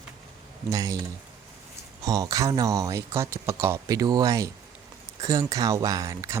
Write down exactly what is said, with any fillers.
ในห่อข้าวน้อยก็จะประกอบไปด้วยเครื่องคาวหวานค